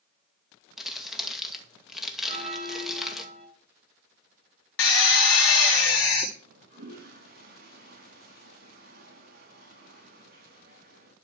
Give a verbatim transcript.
(no speech)